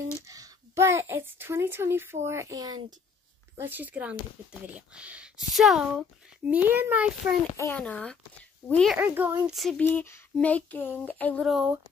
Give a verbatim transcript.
But it's twenty twenty-four, and let's just get on with the video. So, me and my friend Anna, we are going to be making a little